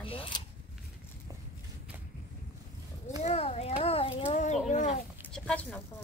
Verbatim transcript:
Ada. Yo yo yo yo. Çıkaç mı?